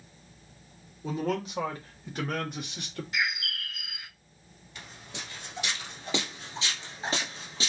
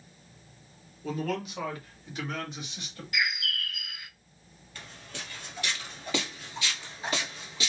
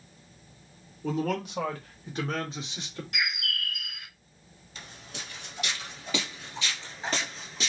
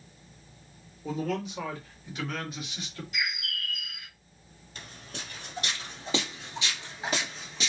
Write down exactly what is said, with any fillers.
On the one side, it demands a system